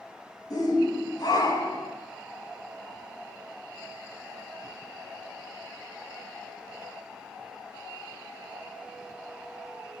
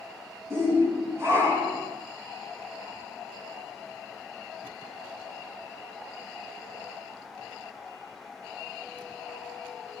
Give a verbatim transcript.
(no speech)